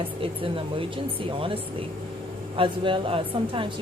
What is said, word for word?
It's an emergency, honestly, as well as sometimes